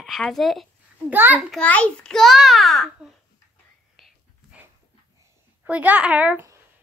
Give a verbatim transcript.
Has it? Got, guys, got! We got her.